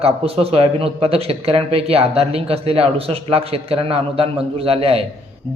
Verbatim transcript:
कापूस व सोयाबीन उत्पादक शेतकऱ्यांपैकी आधार लिंक असलेल्या अडुसष्ट लाख शेतकऱ्यांना अनुदान मंजूर झाले आहे.